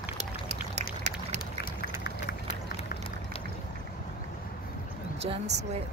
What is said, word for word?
John Sweat.